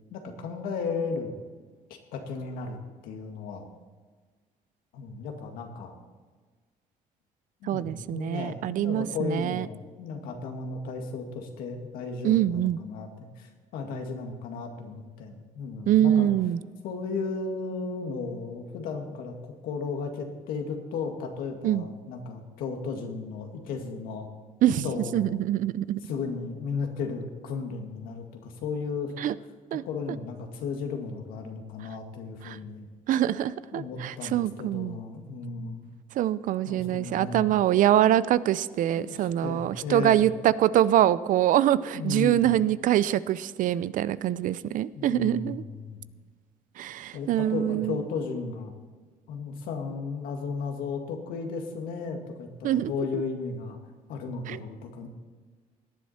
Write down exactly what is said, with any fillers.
なんか考えるきっかけになるっていうのは、うん、やっぱなんか、うそうですん、ね。あね、りまなんかこういうすね。の、なんか頭の体操として大う丈夫なのかんなって、あ、大事なのかなと思って、ううん。ん、なんかうん。そういうのを普段から心がけていると、例えうん。ばなんか京都人のいけずの人をすぐに見抜ける訓練になるとか、そういうところにもなんか通じるものがあるのかなというふうに思ったんですけど、そうかも。うん、そうかもしかもしれれないです。ない。頭を柔らかくして、そして、の人が言ったええ、言葉をこうう柔軟にん、解釈してみたいな感じですね。うん、え例えなるほど。ば京都人が「あのさん、なぞなぞお得意ですね」とか言ったらどういう意味があるのだろうとか